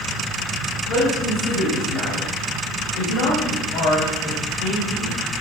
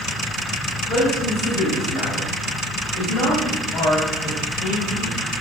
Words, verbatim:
Let us consider this matter. Is not the art of painting